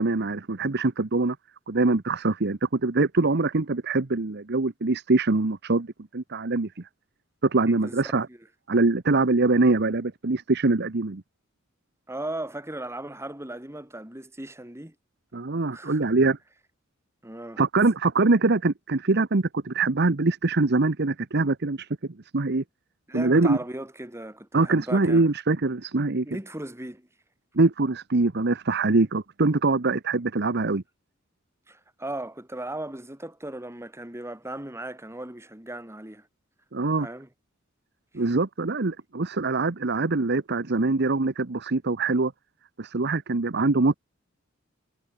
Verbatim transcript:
زي ما عارف ما بتحبش انت الدومنه، كنت دايما بتخسر فيها. انت كنت بداية طول عمرك انت بتحب الجو البلاي ستيشن والماتشات دي، كنت انت عالمي فيها. تطلع من المدرسه على ال- تلعب اليابانيه بقى، لعبه البلاي ستيشن القديمه دي. اه، فاكر الالعاب الحرب القديمه بتاع البلاي ستيشن دي. اه تقول لي عليها. اه فكرني فكرني كده، كان كان في لعبه انت كنت بتحبها البلاي ستيشن زمان كده، كانت لعبه كده مش فاكر اسمها ايه. كنا لعبه دايما عربيات كده كنت اه كان بحبها، اسمها ايه، كان مش فاكر اسمها ايه كده. نيد فور سبيد. نيد فور سبيد، الله يفتح عليك. آه، كنت انت تقعد بقى تحب تلعبها قوي. اه، كنت بلعبها بالذات اكتر لما كان بيبقى ابن عمي معايا، كان هو اللي بيشجعني عليها. اه فاهم. بالظبط. لا ال- بص، الالعاب الالعاب اللي هي بتاعت زمان دي رغم ان هي كانت بسيطه وحلوه، بس الواحد كان بيبقى عنده